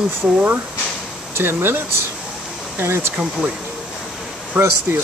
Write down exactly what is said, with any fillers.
for ten minutes and it's complete. Press the